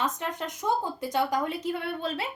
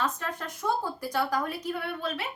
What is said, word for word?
মাস্টারটা show করতে চাও তাহলে কিভাবে বলবে?